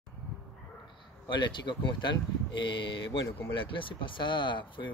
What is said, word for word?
Hola chicos, ¿cómo están? Eh, bueno, como la clase pasada fue